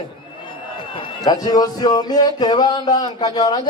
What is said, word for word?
Gachi osiomie kebanda nkanyora